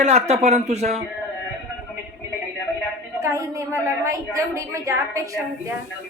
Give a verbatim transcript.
आतापर्यंत तुझं काही नाही, मला माहिती एवढी म्हणजे अपेक्षा होत्या